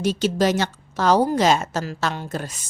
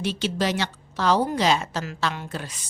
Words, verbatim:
dikit banyak tahu nggak tentang Gres?